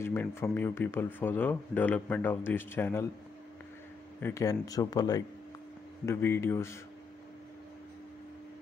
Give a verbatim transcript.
encouragement from you people for the development of this channel. You can super like the videos.